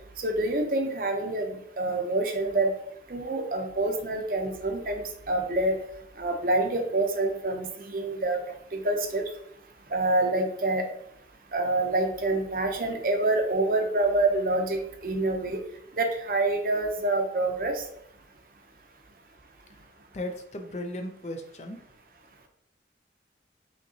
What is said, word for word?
So, do you think having a uh, version that too uh, personal can sometimes uh, blind, uh, blind a person from seeing the practical steps? Uh, like, can, uh, like can passion ever overpower logic in a way that hinders uh, progress? That's the brilliant question.